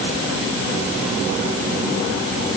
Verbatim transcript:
(no speech)